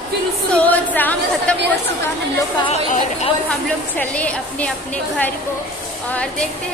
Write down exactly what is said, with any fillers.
तो एग्ज़ाम ख़त्म हो चुका हम लोग का और अब हम लोग चले अपने अपने घर को और देखते हैं